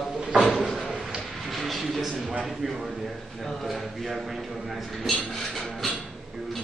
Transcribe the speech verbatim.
She just invited me over there that uh, we are going to organize a meeting. Uh,